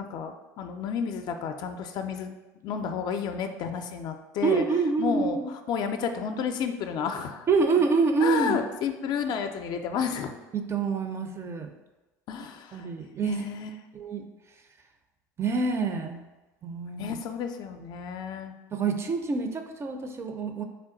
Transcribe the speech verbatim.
なんかあの飲み水だからちゃんとした水飲んだ方がいいよねって話になって、うんうんうんうん、もうもうやめちゃって本当にシンプルなうんうんうん、うん、シンプルなやつに入れてます。いいと思います。やっぱりねえねえ、思いね、ます。そうですよね。だから一日めちゃくちゃ私おお